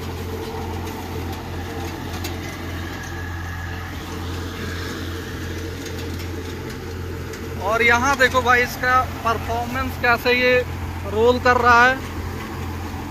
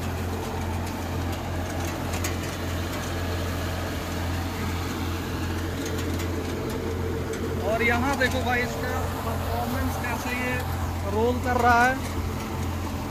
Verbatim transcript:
और यहाँ देखो भाई इसका परफॉर्मेंस कैसे ये रोल कर रहा है।